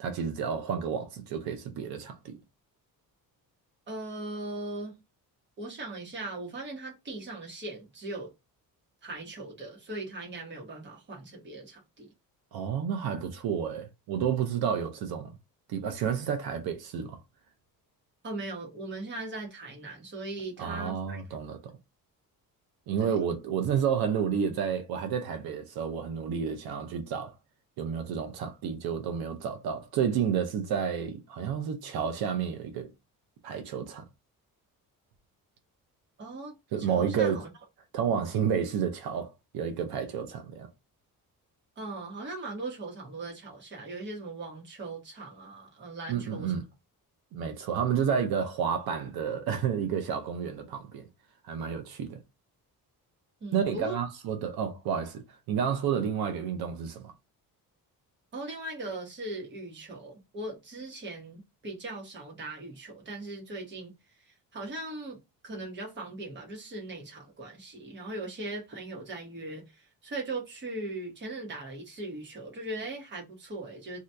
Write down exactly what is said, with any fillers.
他其实只要换个网址就可以是别的场地。呃，我想一下，我发现他地上的线只有排球的，所以他应该没有办法换成别的场地。哦，那还不错哎，我都不知道有这种地方。原来是在台北市吗？哦，没有，我们现在在台南，所以他哦，懂了懂了。因为我我那时候很努力的在，我还在台北的时候，我很努力的想要去找有没有这种场地，结果都没有找到。最近的是在好像是桥下面有一个排球场，哦，就某一个通往新北市的桥有一个排球场这样。嗯，好像蛮多球场都在桥下，有一些什么网球场啊、呃篮球场。嗯嗯嗯，没错，他们就在一个滑板的一个小公园的旁边，还蛮有趣的。那你刚刚说的哦，不好意思，你刚刚说的另外一个运动是什么？哦，另外一个是羽球。我之前比较少打羽球，但是最近好像可能比较方便吧，就室内场的关系。然后有些朋友在约，所以就去前阵打了一次羽球，就觉得哎还不错哎，就是